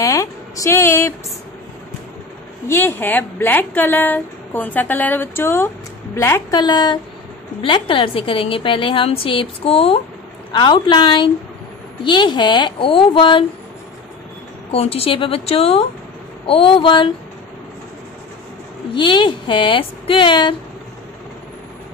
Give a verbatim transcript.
है शेप्स। ये है ब्लैक कलर। कौन सा कलर है बच्चों? Black colour. ब्लैक कलर से करेंगे पहले हम शेप्स को आउटलाइन। ये है ओवल। कौन सी शेप है बच्चों? ओवल। ये है स्क्वायर।